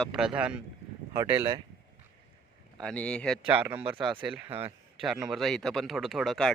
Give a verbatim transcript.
प्रधान hotel आहे आणि हे चार नंबरचा असेल. चार नंबरचा इथं पण थोडं थोडं काढ